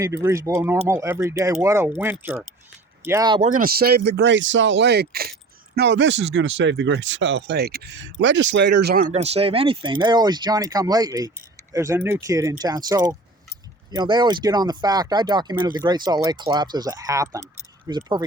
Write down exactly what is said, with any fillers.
degrees below normal every day. What a winter. Yeah, we're going to save the Great Salt Lake. No, this is going to save the Great Salt Lake. Legislators aren't going to save anything. They always Johnny-come-lately. There's a new kid in town. So, you know, they always get on the fact. I documented the Great Salt Lake collapse as it happened. It was a perfect